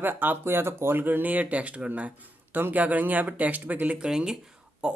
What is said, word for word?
आपको या तो कॉल करनी है या टेक्स्ट करना है। तो हम क्या करेंगे, यहाँ पे टेक्स्ट पे क्लिक करेंगे और